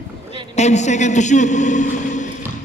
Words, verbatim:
ten seconds to shoot.